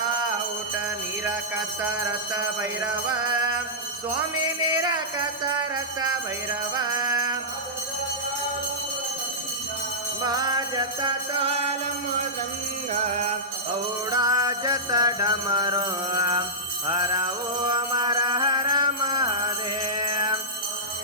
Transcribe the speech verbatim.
ಊಟ ನೀರಾಕತ್ತ ರಥ ಭೈರವ ಸ್ವಾಮಿ ನೀರಾಕತ್ತ ರಥ ಭೈರವ ಬಾಜತ ತಾಲಂ ಗಂಗ ಔಡಾಜತ ಡಮರೋ ಹರ ಓ ಮರ ಹರ ಮಹಾದೇವ